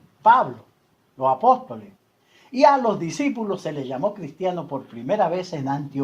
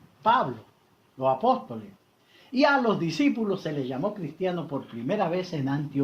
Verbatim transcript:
Pablo, los apóstoles. Y a los discípulos se les llamó cristianos por primera vez en Antioquía.